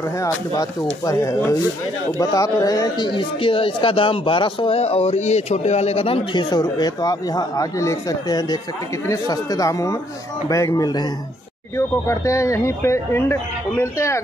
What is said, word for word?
है आठ बात के ऊपर है। वो बता तो रहे हैं कि इसके इसका दाम बारह सौ है और ये छोटे वाले का दाम छः सौ रुपये। तो आप यहाँ आके ले सकते हैं, देख सकते हैं कितने सस्ते दामों में बैग मिल रहे हैं। वीडियो को करते हैं यहीं पे एंड, तो मिलते हैं।